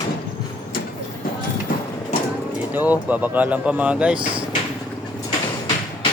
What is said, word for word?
Dito, babakalan pa mga guys.